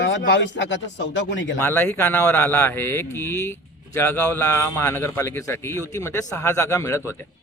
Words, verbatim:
बावीस लाखाचा सौदा कोणी केला? मलाही कानावर आला आहे की जळगावला महानगरपालिकेसाठी युतीमध्ये सहा जागा मिळत होत्या